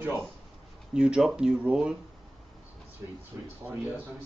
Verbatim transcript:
Job. New job, new role. Three, three, three years.